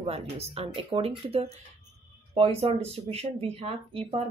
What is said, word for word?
values, and according to the Poisson distribution we have e power